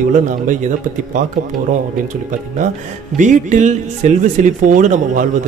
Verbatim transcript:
இவ்வளோ நாம் எதை பற்றி பார்க்க போகிறோம் அப்படின்னு சொல்லி பார்த்தீங்கன்னா, வீட்டில் செல்வ செழிப்போடு நம்ம வாழ்வது